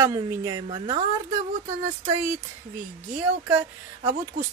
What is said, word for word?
Там у меня и монарда, вот она стоит, вейгелка. А вот куст